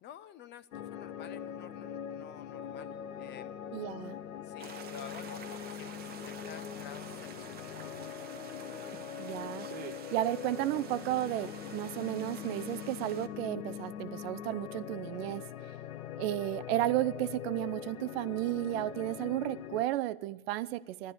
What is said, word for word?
No, en una estufa normal, en un horno no normal. Em, Ya. sí, lo hago a ciento sesenta grados Celsius. Ya. Sí. Y a ver, cuéntame un poco de, más o menos, me dices que es algo que empezaste, empezó a gustar mucho en tu niñez. Eh, ¿era algo que, que se comía mucho en tu familia o tienes algún recuerdo de tu infancia que sea